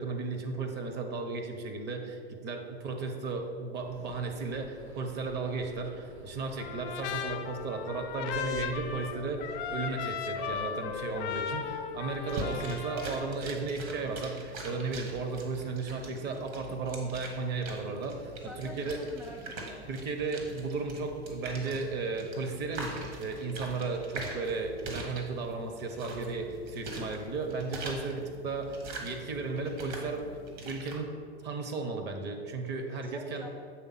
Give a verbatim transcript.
Birliği için polisler mesela dalga geçici bir şekilde gittiler protesto bahanesiyle polislerle dalga geçtiler. Şınav çektiler, saçma salak postlar attılar. Hatta bir tane yenge polisleri ölümle tehdit etti yani zaten bir şey olmadığı için. Amerika'da olsa mesela o adamın evine F B I bakar. Ya da ne bileyim orada polisin önünde şınav çekse apar topar alın dayak manyağı yapar orada. Yani Türkiye'de Türkiye'de bu durum çok bence e, polislerin e, insanlara çok böyle merhametli davranması yasalar diye suistimal ediliyor. Bence polislere bir tık daha yetki verilmeli. Polisler ülkenin tanrısı olmalı bence. Çünkü herkes kendi